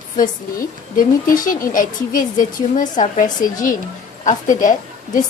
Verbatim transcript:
Firstly, the mutation inactivates the tumor suppressor gene. After that, the